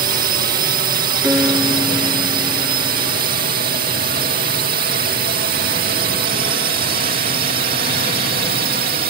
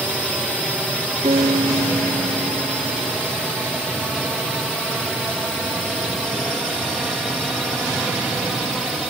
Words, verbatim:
(no speech)